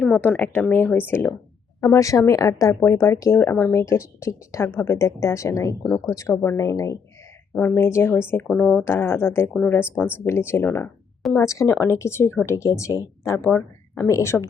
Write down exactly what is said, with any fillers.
মতন একটা মেয়ে হয়েছিল। আমার স্বামী আর তার পরিবার কেউ আমার মেয়েকে ঠিকঠাকভাবে দেখতে আসে নাই, কোনো খোঁজখবর নেয় নাই। আমার মেয়ে যে হয়েছে কোনো তারা তাদের কোনো রেসপন্সিবিলিটি ছিল না। মাঝখানে অনেক কিছুই ঘটে গিয়েছে। তারপর আমি এসব